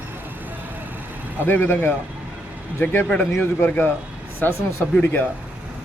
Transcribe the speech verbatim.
అదేవిధంగా జగ్గయ్యపేట నియోజకవర్గ శాసనసభ్యుడిగా